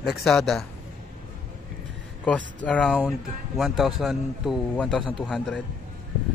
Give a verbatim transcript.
Lazada. Cost around one thousand to one thousand two hundred.